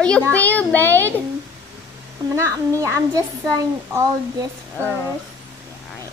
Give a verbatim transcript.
Are you not being made? I'm not me. I'm just saying all this first.